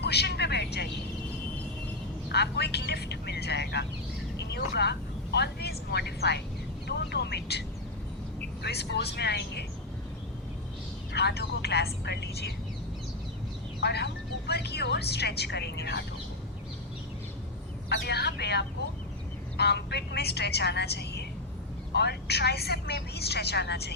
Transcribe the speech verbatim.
Cushion पे बैठ जाइए, आपको एक लिफ्ट मिल जाएगा। इन yoga always modify, don't omit. तो इस पोज में आएंगे, हाथों को क्लैस्प कर लीजिए और हम ऊपर की ओर स्ट्रेच करेंगे हाथों को। अब यहाँ पे आपको आर्मपिट में स्ट्रेच आना चाहिए और ट्राइसेप में भी स्ट्रेच आना चाहिए।